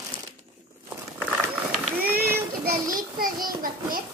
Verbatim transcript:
Hum, que delícia, gente.